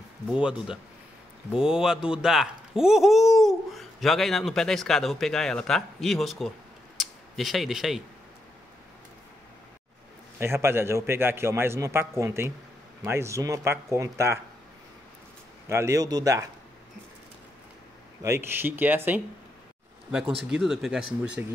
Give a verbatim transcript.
Boa, Duda. Boa, Duda. Uhul! Joga aí no pé da escada, vou pegar ela, tá? Ih, roscou. Deixa aí, deixa aí. Aí, rapaziada, já vou pegar aqui, ó, mais uma pra conta, hein? Mais uma pra contar. Valeu, Duda. Aí, que chique é essa, hein? Vai conseguir, Duda, pegar esse morceguinho?